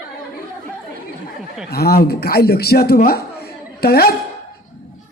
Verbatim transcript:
हा काय लक्ष आहे तुला तळ्यात